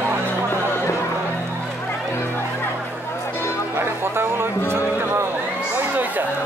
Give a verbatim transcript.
আরে কথাগুলো ওই পিছন দিকটা বাড়ানো, ওই তো ওইটা